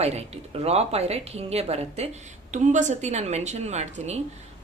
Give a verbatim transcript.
Pyrite. ಇದು ರಾ pyrite ಹಿಂಗೆ ಬರುತ್ತೆ. ತುಂಬ ಸತಿ ನಾನು ಮೆನ್ಷನ್ ಮಾಡ್ತೀನಿ,